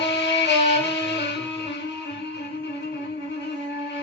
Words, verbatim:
(no speech)